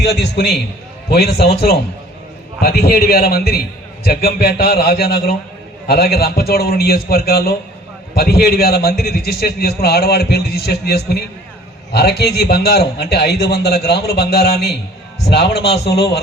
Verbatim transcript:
తీసుకుని పోయిన సంవత్సరం పదిహేడు వేల మందిని జగ్గంపేట, రాజానగరం, అలాగే రంపచోడవరం నియోజకవర్గాల్లో పదిహేడు వేల మందిని రిజిస్ట్రేషన్ చేసుకుని ఆడవాడి పేర్లు రిజిస్ట్రేషన్ చేసుకుని అర కేజీ బంగారం అంటే ఐదు వందల గ్రాముల బంగారాన్ని శ్రావణ మాసంలో